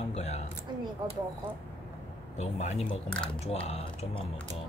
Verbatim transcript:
한 거야. 언니 이거 먹어. 너무 많이 먹으면 안 좋아. 좀만 먹어.